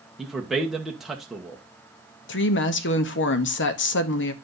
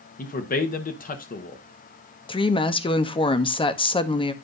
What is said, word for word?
He forbade them to touch the wolf. Three masculine forms sat suddenly